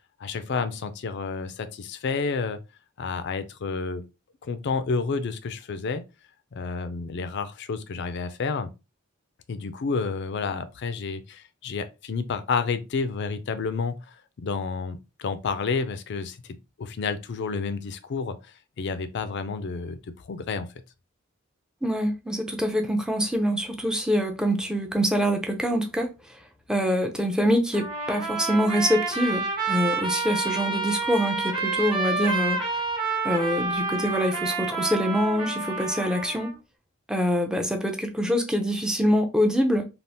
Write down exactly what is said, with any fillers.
à chaque fois à me sentir, heu, satisfait, heu, à à être, heu, content, heureux de ce que je faisais, hem, les rares choses que j'arrivais à faire et du coup, heu, voilà, après j'ai j'ai fini par arrêter véritablement d'en d'en parler parce que c'était au final toujours le même discours et il y avait pas vraiment de de progrès, en fait. Ouais, bah, c'est tout à fait compréhensible, hein, surtout si, heu, comme tu comme ça a l'air d'être le cas en tout cas, heu, tu as une famille qui est pas forcément réceptive, heu, aussi à ce genre de discours, hein, qui est plutôt, on va dire, heu heu, du côté, voilà, il faut se retrousser les manches, il faut passer à l'action. Heu, bah, ça peut être quelque chose qui est difficilement audible